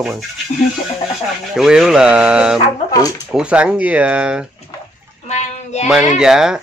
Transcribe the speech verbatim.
Không chủ yếu là củ, củ sắn với uh, măng giá, măng giá.